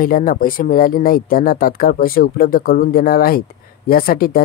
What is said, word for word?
महिलांना पैसे मिळाले नाहीत त्यांना तात्काळ पैसे उपलब्ध करून देणार आहेत. यासाठी